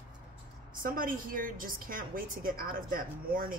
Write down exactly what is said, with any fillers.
Somebody here just can't wait to get out of that mourning